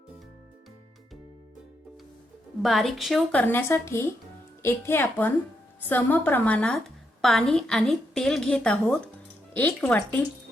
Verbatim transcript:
बारीक शेव करण्यासाठी येथे आपण सम प्रमाणात पाणी आणि तेल घेत आहोत। एक वाटी